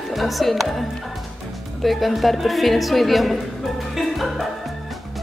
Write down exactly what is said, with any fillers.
Emocionada de cantar por fin en su idioma.